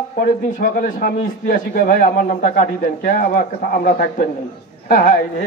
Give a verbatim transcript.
পরের দিন সকালে স্বামী স্ত্রী আসি ভাই আমার নামটা কাটিয়ে দেন কে, আবার আমরা থাকবেন নেই।